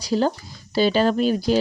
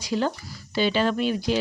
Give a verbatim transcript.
ছিল। তো এটা আমি যে